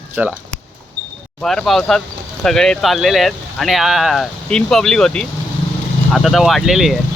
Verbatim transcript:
चला. भर पावसात सगळे चाललेले आहेत आणि तीन पब्लिक होती, आता तर वाढलेली आहे.